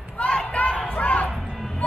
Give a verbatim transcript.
Fuck Donald Trump!